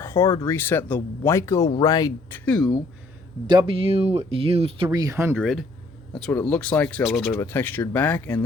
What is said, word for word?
hard reset the Wico Ride two W U three hundred. That's what it looks like. It's got a little bit of a textured back, and